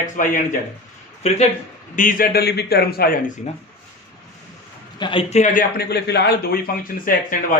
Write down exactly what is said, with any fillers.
X Y and Z फिर इतने D Z वाली भी टर्म्स आ जानी सी ना। तो इतने अजे अपने को फिलहाल दो ही फंक्शन से एक्स एंड वाई